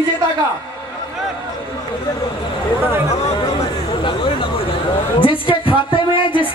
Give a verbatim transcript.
विजेता का, जिसके खाते में जिस